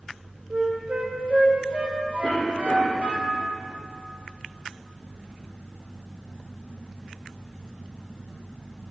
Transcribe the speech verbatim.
(no speech)